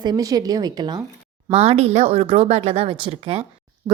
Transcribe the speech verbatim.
Semi ஷேட்லேயும் வைக்கலாம். மாடியில் ஒரு க்ரோ பேக்கில் தான் வச்சுருக்கேன்.